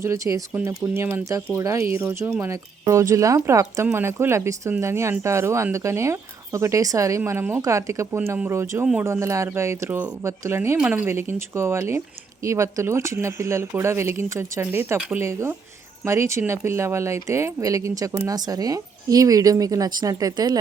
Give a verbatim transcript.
రోజులు చేసుకున్న పుణ్యమంతా కూడా ఈరోజు మనకు రోజుల ప్రాప్తం మనకు లభిస్తుందని అంటారు. అందుకనే ఒకటేసారి మనము కార్తీక పూర్ణం రోజు మూడు వందల అరవై ఐదు రో వత్తులని మనం వెలిగించుకోవాలి. ఈ వత్తులు చిన్నపిల్లలు కూడా వెలిగించవచ్చండి, తప్పు లేదు. మరీ చిన్నపిల్ల వాళ్ళైతే వెలిగించకున్నా సరే. ఈ వీడియో మీకు నచ్చినట్టయితే